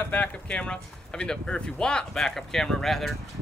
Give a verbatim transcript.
backup camera, I mean, the, or if you want a backup camera rather,